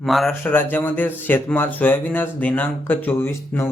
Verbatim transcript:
महाराष्ट्र राज्यामध्ये शेतमाल सोयाबीन आज दिनांक चोवीस नऊ